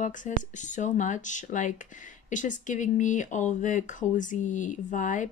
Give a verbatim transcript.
boxes so much. Like, it's just giving me all the cozy vibe.